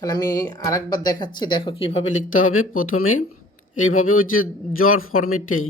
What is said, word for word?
তাহলে আমি আরেকবার দেখাচ্ছি, দেখো কিভাবে লিখতে হবে। প্রথমে এইভাবে ওই যে জ্বর ফর্মেটেই